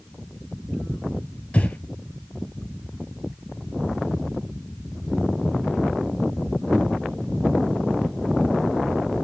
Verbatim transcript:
(no speech)